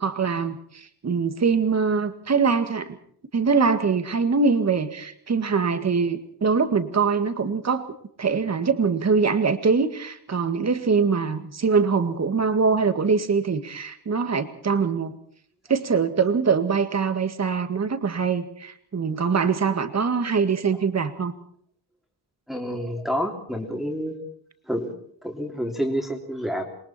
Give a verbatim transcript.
hoặc là um, phim uh, Thái Lan chẳng hạn. Phim Thái Lan thì hay nó nghiêng về phim hài, thì đôi lúc mình coi nó cũng có thể là giúp mình thư giãn giải trí. Còn những cái phim mà siêu anh hùng của Marvel hay là của đê xê thì nó lại cho mình một cái sự tưởng tượng bay cao bay xa, nó rất là hay. Ừ, còn bạn thì sao, bạn có hay đi xem phim rạp không? Ừ, có, mình cũng thường cũng thường xuyên đi xem phim rạp.